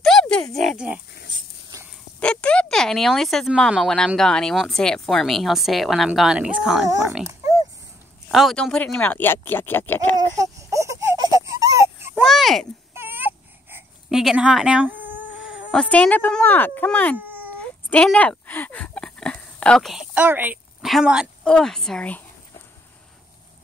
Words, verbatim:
And he only says mama when I'm gone. He won't say it for me. He'll say it when I'm gone and he's calling for me. Oh, don't put it in your mouth. Yuck, yuck, yuck, yuck, yuck. What? You getting hot now? Well, stand up and walk. Come on. Stand up. Okay. All right. Come on. Oh, sorry.